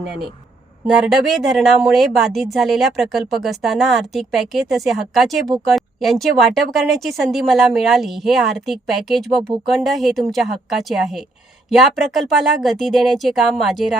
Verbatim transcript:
नरडवे धरणामुळे बाधित झालेल्या प्रकल्पग्रस्तांना आर्थिक पॅकेज तसे हक्काचे भूखंड यांचे वाटप करण्याची संधी मला मिळाली. हे आर्थिक पॅकेज व भूखंड हे तुमच्या हक्काचे आहे. या प्रकल्पाला गती देण्याचे काम माझे